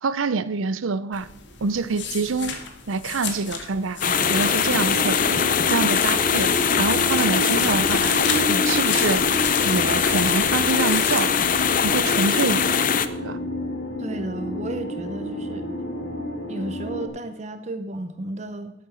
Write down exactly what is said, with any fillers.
抛开脸的元素的话，我们就可以集中来看这个穿搭，比如说这样的这样的搭配，然后放在你身上的话，你是不是嗯很能发挥让效果，能够纯粹一点，对吧？对的，我也觉得就是有时候大家对网红的